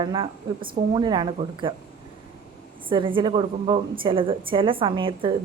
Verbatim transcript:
കാരണം ഇപ്പോൾ സ്പൂണിലാണ് കൊടുക്കുക. സിറിഞ്ചിൽ കൊടുക്കുമ്പോൾ ചിലത് ചില സമയത്ത്